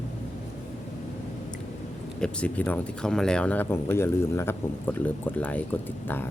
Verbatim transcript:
เอฟ ซี พี่น้องที่เข้ามาแล้วนะครับผมก็อย่าลืมนะครับผมกดเลิฟกดไลค์กดติดตาม